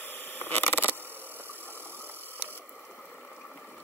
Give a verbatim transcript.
(no speech)